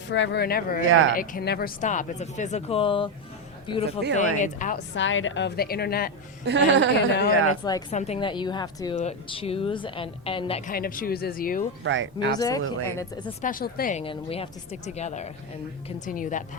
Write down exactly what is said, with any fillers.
forever and ever. Yeah. And it can never stop. It's a physical, beautiful it's thing. It's outside of the internet, and, you know, yeah. and it's like something that you have to choose, and, and that kind of chooses you. Right, music, absolutely. And it's, it's a special thing, and we have to stick together and continue that path.